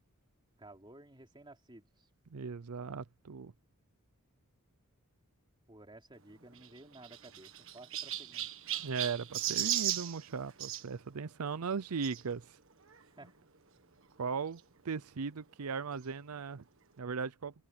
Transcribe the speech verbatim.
Calor em recém-nascidos. Exato. Por essa dica não me veio nada à cabeça. Passa pra segunda. Era pra ter vindo, mochapa. Presta atenção nas dicas. Qual tecido que armazena... Na verdade, qual